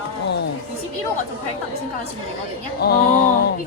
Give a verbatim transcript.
어. 구십일 호가 좀 발당 신청하시면 되거든요. 어.